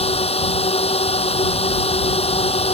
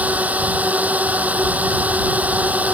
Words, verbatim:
(no speech)